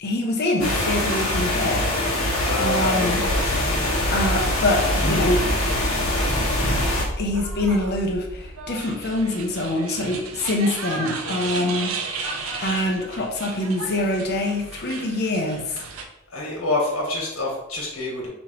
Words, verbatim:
he was in every detail. Um, uh, but you know, he's been in a load of different films and so on. So since then, um, and crops up in Zero Day through the years. I, well, I've, I've just I've just googled